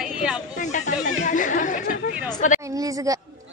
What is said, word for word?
finally